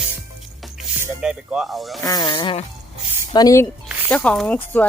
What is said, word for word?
ยังได้ไปเกาะเอาแล้วอ่านะคะตอนนี้เจ้าของสวน